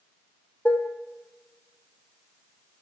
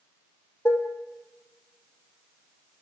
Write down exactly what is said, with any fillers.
(no speech)